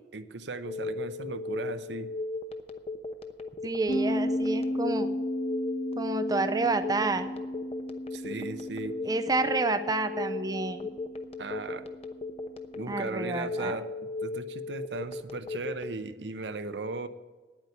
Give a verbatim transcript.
eh, o sea, que sale con esas locuras así. Sí, ella así es como, como toda arrebatada. Sí, sí. Esa arrebatada también. Ah, uh, Carolina, o Arrebatada. sea, estos chistes están súper chéveres y, y me alegró